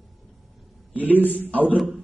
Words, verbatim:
He leaves outer